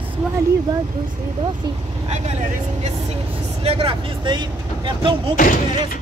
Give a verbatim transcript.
Aí galera, esse, esse cinegrafista aí é tão bom que ele merece